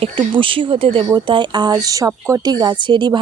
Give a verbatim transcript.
একটু বুশি হতে দেব, তাই আজ সবকটি গাছেরই